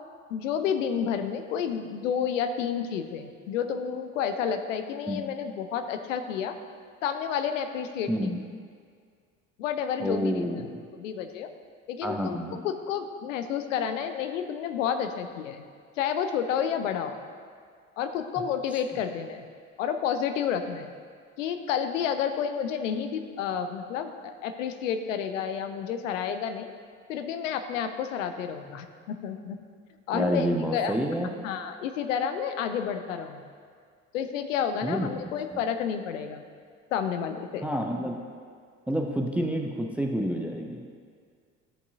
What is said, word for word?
जो भी दिन भर में कोई दो या तीन चीजें जो तुमको ऐसा लगता है कि नहीं ये हम्म। मैंने बहुत अच्छा किया, सामने वाले ने अप्रिशिएट नहीं हम्म। किया, वट एवर ओ। जो भी रीजन जो भी वजह हो, हाँ लेकिन हाँ तुमको हाँ। खुद को महसूस कराना है नहीं तुमने बहुत अच्छा किया है, चाहे वो छोटा हो या बड़ा हो। और खुद को मोटिवेट अच्छा। कर देना है और पॉजिटिव रखना है कि कल भी अगर कोई मुझे नहीं भी अ, मतलब अप्रिशिएट करेगा या मुझे सराहेगा नहीं, फिर भी मैं अपने आप को सराहते रहूंगा और यार मैं ये इसी बहुत तरह, सही है। हाँ इसी तरह मैं आगे बढ़ता रहूंगा। तो इससे क्या होगा ना, ये हमें कोई फर्क नहीं पड़ेगा सामने वाले से। हाँ मतलब मतलब खुद की नीड खुद से ही पूरी हो जाएगी।